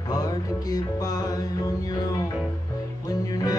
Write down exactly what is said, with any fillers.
Hard to get by on your own when you're never